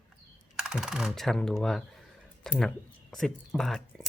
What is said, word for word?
ลองชั่งดูว่าถ้าหนักสิบบาท